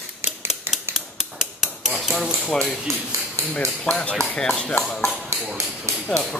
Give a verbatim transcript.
Well, I started with clay and made a plaster cast out of it. Uh,